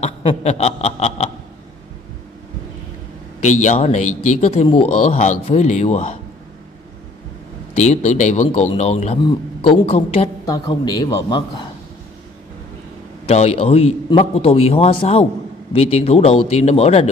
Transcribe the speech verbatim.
Cái giỏ này chỉ có thể mua ở hàng phế liệu à? Tiểu tử này vẫn còn non lắm, cũng không trách ta không để vào mắt. Trời ơi, mắt của tôi bị hoa sao? Vì tiện thủ đầu tiên đã mở ra được